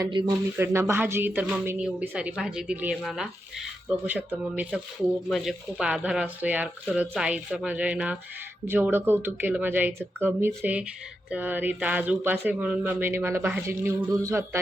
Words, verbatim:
आणली मम्मीकडनं भाजी, तर मम्मीने एवढी सारी भाजी दिली आहे मला. बघू शकता मम्मीचा खूप म्हणजे खूप आधार असतो यार. खरंच आईचं माझ्या आहे ना, जेवढं कौतुक केलं माझ्या आईचं कमीच आहे. तर इथं आज उपास आहे म्हणून मम्मीने मला भाजी निवडून स्वतः